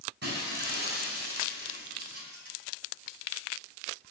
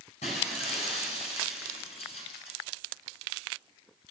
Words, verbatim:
(no speech)